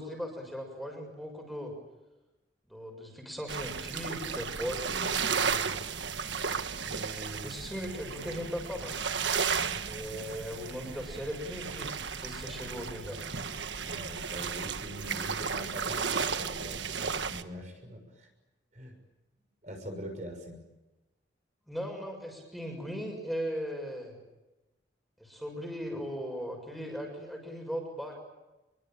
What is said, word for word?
gostei bastante. Ela foge um pouco do, do, de ficção científica, foge um pouco de- desse significado que a gente tá falando. É, o nome da série é Benedito, não sei se você chegou a ver já. Eu acho que não. É sobre o que, assim? Não, não, esse pinguim é, é sobre o, aquele arqui- arquirrival do Batman.